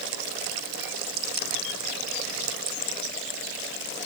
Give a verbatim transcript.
(no speech)